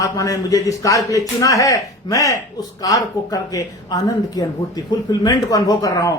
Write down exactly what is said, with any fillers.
आत्मा ने मुझे जिस कार्य के लिए चुना है, मैं उस कार्य को करके आनंद की अनुभूति, फुलफिलमेंट को अनुभव कर रहा हूं।